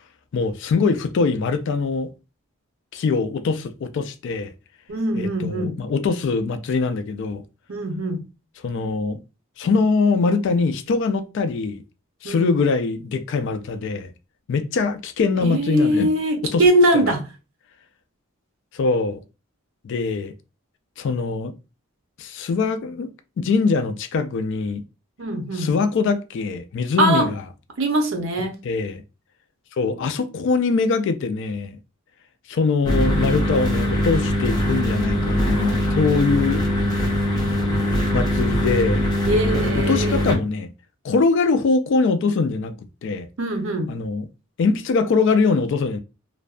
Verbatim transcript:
もうすごい太い丸太の木を落とす、落として、うんえっと、まあ、うん落とす祭りなんだけど、うんうんその、その丸太に人が乗ったりするぐうんらいでっかい丸太で、めっちゃ危険な祭りなのね。ええ、危落とす険なんだ。人が。そう。で、その、諏訪神社の近くに、うんう諏ん。訪湖だっけ、湖あ、がありますあっね。て、そう、あそこにめがけてね、その丸太をね、落としていくんじゃないかな。そういう祭りで、あの、落とし方もええね、転がる方向に落とすんじゃなくて、うんうん。あの、鉛筆が転がるように落とすん